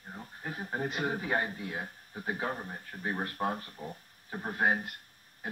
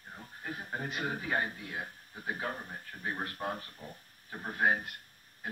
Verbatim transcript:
You know, isn't, and it's isn't a, the idea that the government should be responsible to prevent